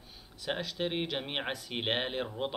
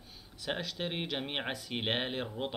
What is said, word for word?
سأشتري جميع سلال الرطب.